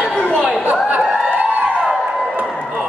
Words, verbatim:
Everyone!